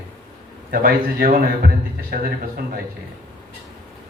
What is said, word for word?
त्या बाईचं जेवण होईपर्यंत तिच्या शेजारी बसून राहायचे.